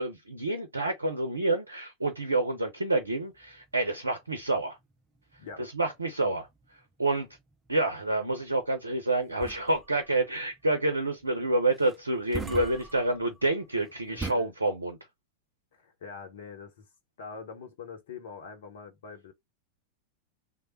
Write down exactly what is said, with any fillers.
äh, jeden Tag konsumieren und die wir auch unseren Kindern geben, ey, das macht mich sauer. Ja. Das macht mich sauer. Und ja, da muss ich auch ganz ehrlich sagen, habe ich auch gar, kein, gar keine Lust mehr drüber weiterzureden, weil wenn ich daran nur denke, kriege ich Schaum vorm Mund. Ja, nee, das ist, da, da muss man das Thema auch einfach mal bei